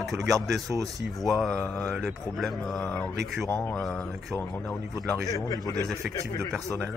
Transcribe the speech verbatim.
Que le garde des Sceaux aussi voit euh, les problèmes euh, récurrents euh, qu'on a au niveau de la région, au niveau des effectifs de personnel.